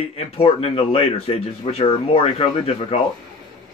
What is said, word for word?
important in the later stages, which are more incredibly difficult.